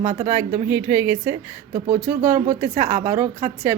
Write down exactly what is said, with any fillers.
মাথাটা একদম হিট হয়ে গেছে, তো প্রচুর গরম পড়তেছে, আবারও খাচ্ছি।